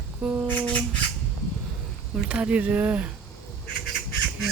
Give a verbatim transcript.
그 울타리를